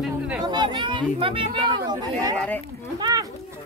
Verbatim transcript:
Mami, mami.